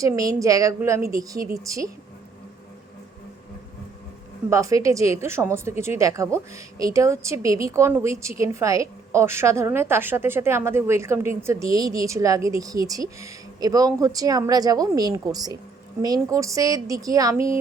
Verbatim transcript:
Main জায়গাগুলো আমি দেখিয়ে দিচ্ছি। বাফেটে যেহেতু সমস্ত কিছুই দেখাবো। এইটা হচ্ছে বেবিকর্ন উইথ চিকেন ফ্রাইড, অসাধারণ। তার সাথে সাথে আমাদের ওয়েলকাম ড্রিঙ্কসও দিয়েই দিয়েছিল, আগে দেখিয়েছি। এবং হচ্ছে আমরা যাব মেন কোর্সে। মেন কোর্সের দিকে আমি